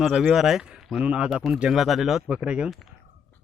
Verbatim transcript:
रविवार आहे म्हणून आज आपण जंगलात आलेलो आहोत बकऱ्या घेऊन.